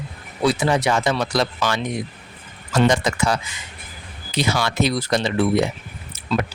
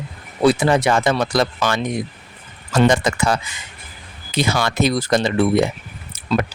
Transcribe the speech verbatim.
वो इतना ज़्यादा मतलब पानी अंदर तक था कि हाथी भी उसके अंदर डूब जाए। बट